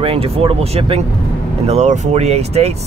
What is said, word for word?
Range affordable shipping in the lower forty-eight states.